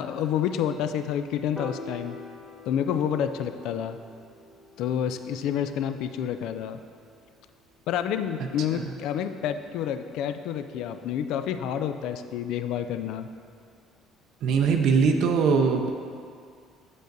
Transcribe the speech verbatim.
वो भी छोटा सा था, एक किटन था उस टाइम, तो मेरे को वो बड़ा अच्छा लगता था, तो इसलिए मैंने उसका नाम पीचू रखा था। पर आपने अच्छा आपने पेट क्यों रख कैट क्यों रखी है आपने? भी काफ़ी हार्ड होता है इसकी देखभाल करना। नहीं भाई, बिल्ली तो